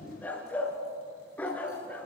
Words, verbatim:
(no speech)